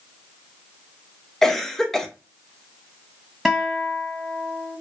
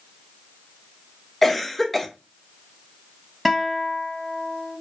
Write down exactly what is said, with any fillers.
(no speech)